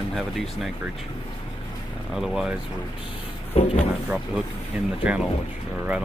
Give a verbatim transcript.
and have a decent anchorage. Uh, otherwise, we're just, just gonna drop the hook in the channel, which or right